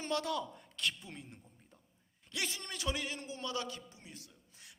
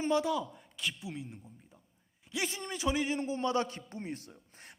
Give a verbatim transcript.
곳마다 기쁨이 있는 겁니다. 예수님이 전해지는 곳마다 기쁨이 있어요.